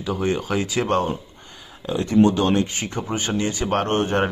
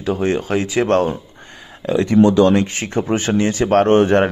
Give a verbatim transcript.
তো হয়েছে বা ইতিমধ্যে অনেক শিক্ষা প্রতিষ্ঠান নিয়েছে, বারো যারা